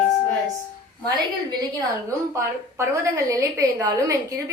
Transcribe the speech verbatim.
மலைகள் விலகினாலும் பர்வதங்கள் நிலை பெய்தாலும் என் கிருபை